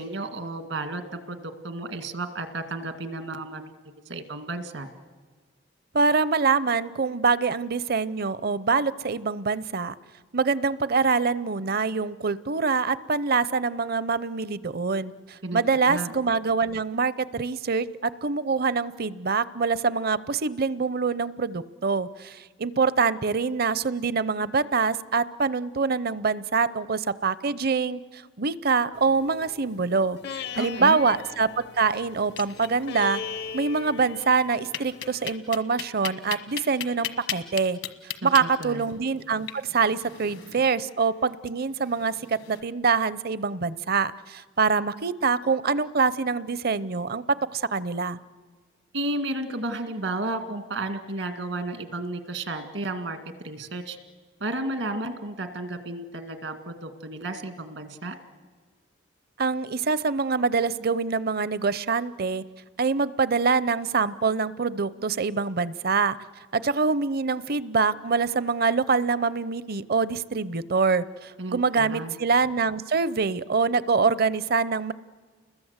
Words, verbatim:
Inyo o balot na produkto mo ay swak at tatanggapin ng mga mamimili sa ibang bansa? Para malaman kung bagay ang disenyo o balot sa ibang bansa, magandang pag-aralan muna yung kultura at panlasa ng mga mamimili doon. Ganun Madalas pala. gumagawa ng market research at kumukuha ng feedback mula sa mga posibleng bumulo ng produkto. Importante rin na sundin ang mga batas at panuntunan ng bansa tungkol sa packaging, wika o mga simbolo. Okay. Halimbawa, sa pagkain o pampaganda, may mga bansa na istrikto sa impormasyon at disenyo ng pakete. Sabagay. Makakatulong din ang pagsali sa trade fairs o pagtingin sa mga sikat na tindahan sa ibang bansa para makita kung anong klase ng disenyo ang patok sa kanila. Eh, meron ka bang halimbawa kung paano ginagawa ng ibang negosyante ang market research para malaman kung tatanggapin talaga ang produkto nila sa ibang bansa? Ang isa sa mga madalas gawin ng mga negosyante ay magpadala ng sample ng produkto sa ibang bansa at saka humingi ng feedback mula sa mga lokal na mamimili o distributor. Ganun pala. Gumagamit sila ng survey o nag-oorganisa ng